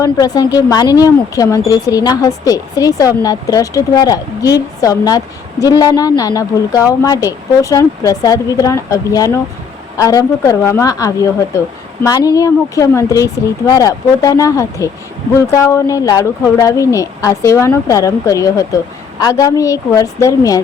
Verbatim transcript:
પ્રસંગે માનનીય મુખ્યમંત્રી શ્રીના હસ્તે શ્રી સોમનાથ ટ્રસ્ટ દ્વારા ગીર સોમનાથ જિલ્લાના નાના ભૂલકાઓ માટે પોષણ પ્રસાદ વિતરણ અભિયાનનો આરંભ કરવામાં આવ્યો હતો। માનનીય મુખ્યમંત્રી શ્રી દ્વારા પોતાના હાથે ભૂલકાઓને લાડુ ખવડાવીને આ સેવાનો પ્રારંભ કર્યો હતો। આગામી એક વર્ષ દરમિયાન